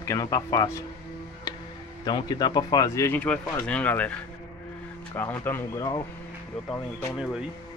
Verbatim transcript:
porque não tá fácil. Então o que dá pra fazer a gente vai fazendo, galera. O carrão tá no grau, deu talentão nele aí.